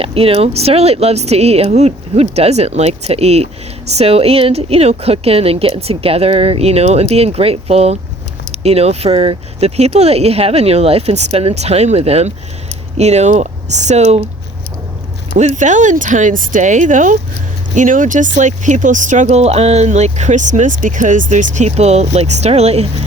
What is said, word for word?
You know, Starlight loves to eat. Who who doesn't like to eat? So, and, you know, cooking and getting together, you know, and being grateful, you know, for the people that you have in your life and spending time with them, you know. So with Valentine's Day, though, you know, just like people struggle on like Christmas because there's people like Starlight